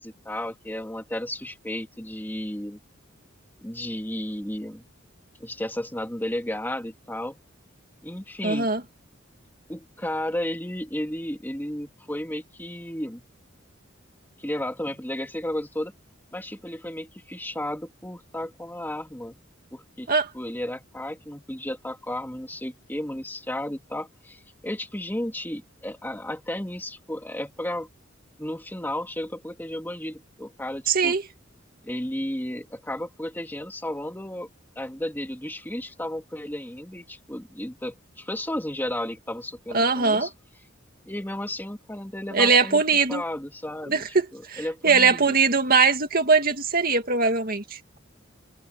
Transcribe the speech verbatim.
e tal, que um até era suspeito de, de, de ter assassinado um delegado e tal. Enfim, uhum. o cara, ele, ele, ele foi meio que, que levado também pra delegacia, aquela coisa toda, mas, tipo, ele foi meio que fichado por estar com a arma, porque, ah. tipo, ele era C A C, não podia estar com a arma, não sei o que, municiado e tal. Eu, tipo, gente, é, a, até nisso, tipo, é pra, no final, chega pra proteger o bandido, porque o cara, tipo, Sim. ele acaba protegendo, salvando a vida dele, dos filhos que estavam com ele ainda, e, tipo, e das pessoas em geral ali que estavam sofrendo uhum. com isso. E mesmo assim, o cara dele é ele é punido. Culpado, sabe? Tipo, ele, é punido. ele é punido mais do que o bandido seria, provavelmente.